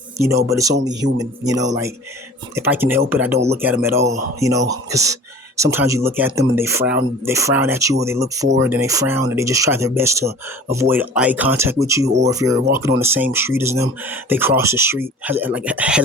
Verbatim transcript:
you know, but it's only human, you know, like if I can help it, I don't look at them at all, you know, because sometimes you look at them and they frown, they frown at you, or they look forward and they frown, and they just try their best to avoid eye contact with you. Or if you're walking on the same street as them, they cross the street, like